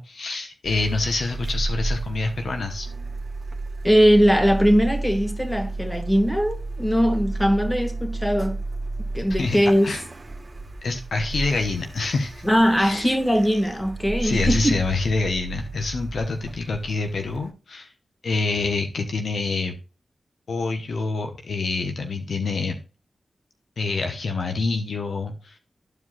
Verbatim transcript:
Eh, no sé si has escuchado sobre esas comidas peruanas. Eh, la, la primera que dijiste, la gelayina, no, jamás la he escuchado. ¿De qué es? Es ají de gallina. Ah, ají de gallina, ok. Sí, así se llama, ají de gallina. Es un plato típico aquí de Perú, eh, que tiene pollo, eh, también tiene eh, ají amarillo,